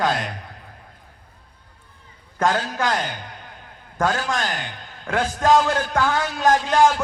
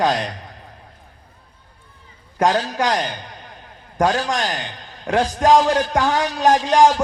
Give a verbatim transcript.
काय कारण काय धर्म आहे रस्त्यावर तहान लागल्या